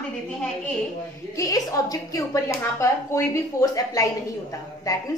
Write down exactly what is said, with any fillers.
दे देते हैं ए कि इस ऑब्जेक्ट के ऊपर यहाँ पर कोई भी फोर्स अप्लाई नहीं होता, दैट मीन्स